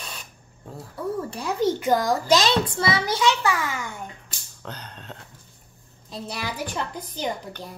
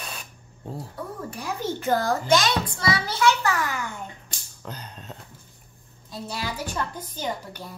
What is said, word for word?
Oh. Oh, there we go. Thanks, Mommy. High five. And now the chocolate syrup again.